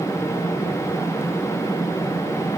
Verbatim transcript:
(no speech)